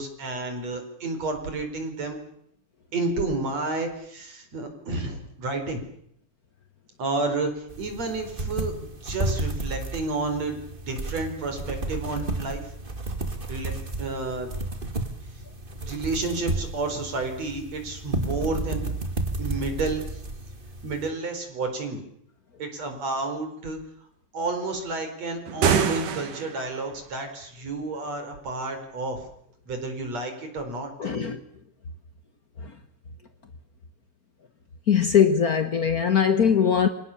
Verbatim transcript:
and uh, incorporating them into my uh, writing, or uh, even if uh, just reflecting on a different perspective on life, rela- uh, relationships or society. It's more than middle middleless watching. It's about uh, almost like an ongoing culture dialogues that you are a part of, whether you like it or not. Yes, exactly. And I think one